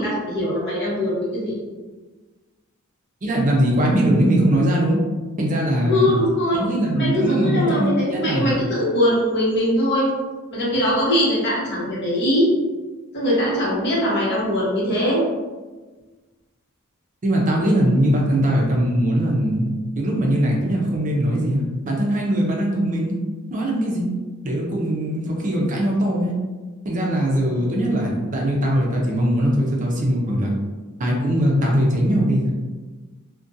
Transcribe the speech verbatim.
Ta hiểu là mày đang buồn vì cái gì. Ý là làm gì có ai biết được nếu mình không nói ra, đúng không? Thành ra Ừ, là đúng rồi. tao nghĩ là Mày cứ trong giữ lòng mình trong lòng như thế thì nhất mày mày là cứ tự buồn một mình mình thôi. Mà trong khi đó có khi người ta cũng chẳng thèm để ý. Tức người ta cũng chẳng biết là mày đang buồn như thế. nhưng mà tao nghĩ là như bản thân tao thì tao muốn là những lúc mà như này tốt nhất là không nên nói gì hết. Bản thân hai người mà đang thuộc mình nói làm cái gì để cuối cùng có khi còn cãi nhau to ấy. Thành ra là giờ tốt nhất là hiện tại như tao thì tao chỉ mong muốn là thôi cho tao xin một khoảng là ai cũng ờ, tạm thời tránh nhau đi.